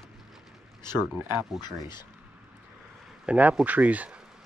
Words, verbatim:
certain apple trees. And apple trees